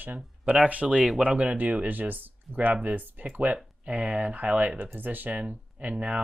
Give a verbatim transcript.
But actually what I'm going to do is just grab this pick whip and highlight the position, and now